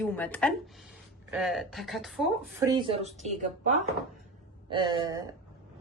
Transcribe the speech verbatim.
መጠን ተከትፎ ፍሪዘር ውስጥ ይገባ